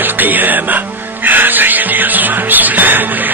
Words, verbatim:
القيامة. يا سيدي يسوع بسم الله.